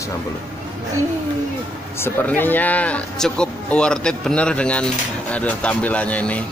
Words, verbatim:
Sepertinya cukup worth it bener dengan aduh tampilannya ini.